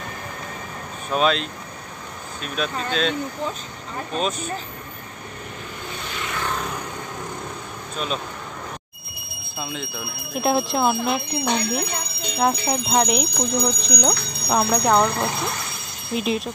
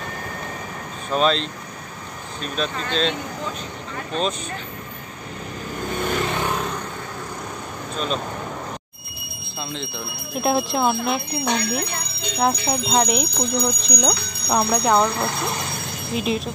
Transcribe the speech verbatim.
সবাই শিবরাত্রিতে উপোস। চলো সামনে যেতে হবে। এটা হচ্ছে অন্য একটি মন্দির, রাস্তার ধারেই পুজো হচ্ছিল, তো আমরা যাওয়ার পথে ভিডিওটা